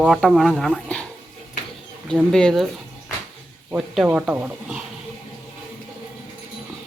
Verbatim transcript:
ഓട്ടം വേണം കാണാൻ. ജമ്പ് ചെയ്ത് ഒറ്റ ഓട്ടം ഓടും.